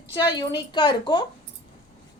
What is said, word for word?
யூனிக்காக இருக்கும்.